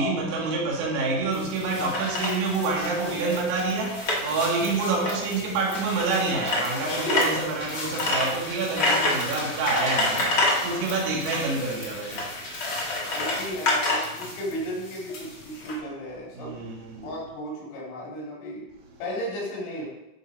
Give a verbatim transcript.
मतलब मुझे पसंद आएगी। और उसके बाद डॉक्टर स्ट्रेंज में वो वांडा को विलन बना दिया, और लेकिन वो डॉक्टर स्ट्रेंज के पार्ट में मजा नहीं आया, वांडा को विलन से बना के उसका ट्राई तो किया लेकिन मजा आया नहीं, उसके बाद देखना ही बंद कर दिया मैंने। उसके विलन के भी कुछ इशू चल रहे हैं, सब बहुत हो चुका है मार्वल अभी पहले जैसे नहीं।